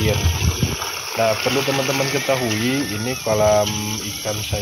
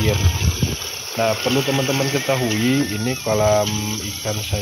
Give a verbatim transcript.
Nah, perlu teman-teman ketahui, ini kolam ikan saya